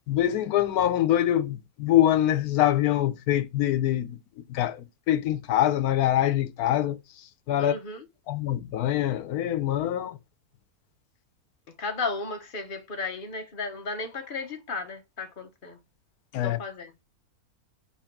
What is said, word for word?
De vez em quando morre um doido voando nesses aviões feitos de, de, ga- feito em casa, na garagem de casa. Galera Uhum. da montanha. Irmão, Cada uma que você vê por aí, né? Que dá- não dá nem pra acreditar, né? Que tá acontecendo. Que estão é, fazendo.